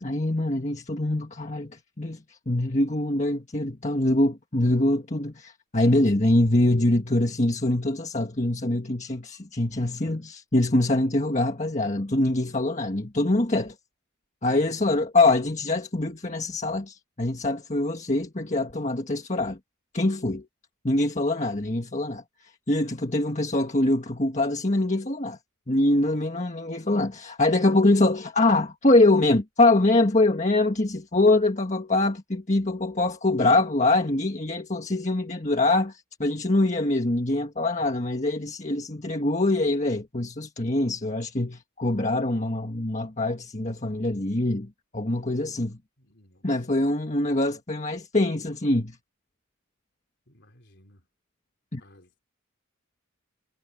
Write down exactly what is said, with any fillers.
Aí, mano, a gente, todo mundo, caralho, que des- desligou o andar inteiro e tal, desligou, desligou tudo. Aí, beleza, aí veio o diretor, assim, eles foram em todas as salas, porque eles não sabiam quem tinha, que, se- quem tinha sido, e eles começaram a interrogar a rapaziada. Tudo, ninguém falou nada, nem- todo mundo quieto. Aí eles falaram, ó, a gente já descobriu que foi nessa sala aqui. A gente sabe que foi vocês porque a tomada tá estourada. Quem foi? Ninguém falou nada, ninguém falou nada. E, tipo, teve um pessoal que olhou pro culpado assim, mas ninguém falou nada. E também não, ninguém falou nada. Aí daqui a pouco ele falou, ah, foi eu mesmo. Falo mesmo, foi eu mesmo, que se foda, papapá, pipipi, papapó, ficou bravo lá, ninguém... E aí ele falou, vocês iam me dedurar, tipo, a gente não ia mesmo, ninguém ia falar nada. Mas aí ele se, ele se entregou e aí, velho, foi suspenso. Eu acho que cobraram uma, uma parte, assim, da família dele, alguma coisa assim. Mas foi um, um negócio que foi mais tenso, assim. Imagino. Mas